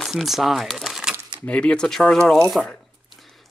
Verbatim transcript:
What's inside? Maybe it's a Charizard Alt-Art.